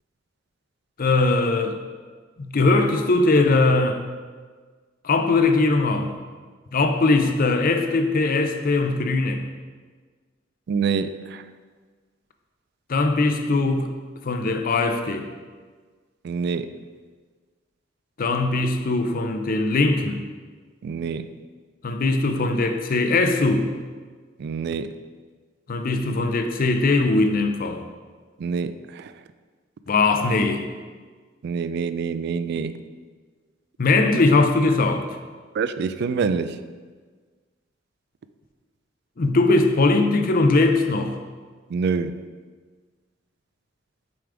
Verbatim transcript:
Äh, Gehörtest du der äh, Ampelregierung an? Ampel ist äh, F D P, S P und Grüne. Nee. Dann bist du von der AfD. Nee. Dann bist du von den Linken. Nee. Dann bist du von der C S U. Nee. Dann bist du von der C D U in dem Fall. Nee. Was? Nee. Nee, nee, nee, nee, nee. Männlich hast du gesagt. Ich bin männlich. Du bist Politiker und lebst noch. Nö.